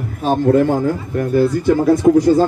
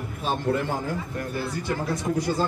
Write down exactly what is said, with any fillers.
haben oder immer, ne? Der, der sieht ja immer ganz komische Sachen.